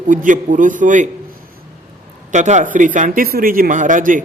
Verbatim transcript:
પૂજ્ય પુરુષોએ તથા શ્રી શાંતિસુરીજી મહારાજે